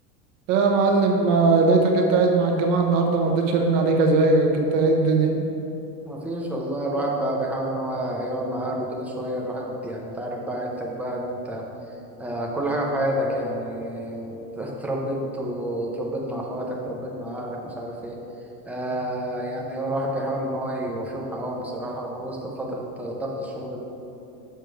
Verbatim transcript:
يا معلم، آه، لقيتك انت قاعد مع الجماعة النهاردة، ما رضيتش ارن عليك ازيك. انت ايه الدنيا؟ مفيش والله، الواحد بقى بيحاول ان هو يقعد مع اهله كده شويه. الواحد يعني انت عارف بقى عيلتك بقى ان انت آه كل حاجه في حياتك يعني. اتربيت واتربيت مع اخواتك، اتربيت مع اهلك، مش عارف ايه. آه يعني هو الواحد بيحاول ان هو يوفيهم حقهم بصراحه وسط فتره ضغط الشغل.